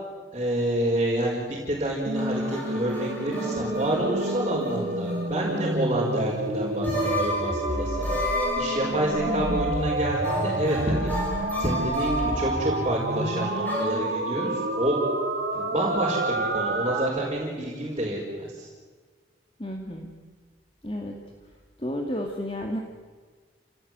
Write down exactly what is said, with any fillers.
e, yani Dikte'den yine hareketli örnek verirsem varoluşsal anlamda benle olan derdimden bahsediyorum aslında sana. İş yapay zeka boyutuna geldiğinde evet hani senin dediğin gibi çok çok farklılaşan noktalara geliyoruz. O yani bambaşka bir konu. Ona zaten benim bilgim de yetmez. Hı hı. Evet. Doğru diyorsun yani.